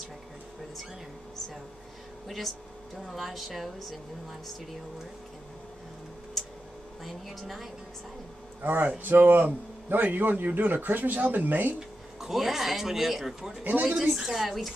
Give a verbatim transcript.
record for this winter. So we're just doing a lot of shows and doing a lot of studio work and um, playing here tonight. We're excited. All right. So um, no, you going? You're doing a Christmas album in May? Of course. Yeah, that's when we, you have to record it. Well, we just uh, we.